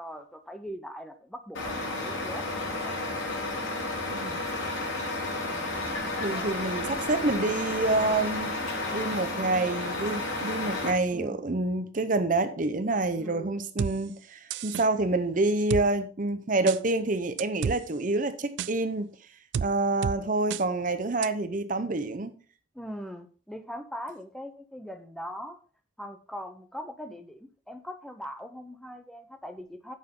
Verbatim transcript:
rồi phải ghi lại là phải bắt buộc thì, thì mình sắp xếp mình đi uh, đi một ngày đi, đi một ngày ở cái gần đá đĩa này, rồi hôm, hôm sau thì mình đi uh, ngày đầu tiên thì em nghĩ là chủ yếu là check in uh, thôi, còn ngày thứ hai thì đi tắm biển. Ừ, đi khám phá những cái cái, cái gần đó. Còn còn có một cái địa điểm em có theo đạo không hai Giang ha? Tại vì chị thấy